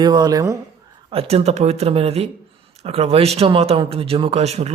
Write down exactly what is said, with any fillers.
దేవాలయం అత్యంత పవిత్రమైనది. అక్కడ వైష్ణవ మాత ఉంటుంది జమ్మూ కాశ్మీర్లో.